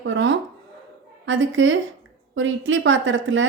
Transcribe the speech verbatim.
போகிறோம். அதுக்கு ஒரு இட்லி பாத்திரத்தில்